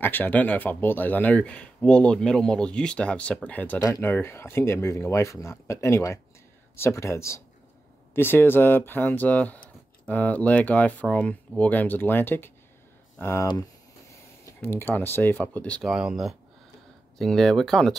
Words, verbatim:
Actually, I don't know if I've bought those. I know Warlord metal models used to have separate heads. I don't know. I think they're moving away from that. But anyway, separate heads. This here's a Panzer uh, lair guy from Wargames Atlantic. Um, you can kind of see if I put this guy on the thing there. We're kind of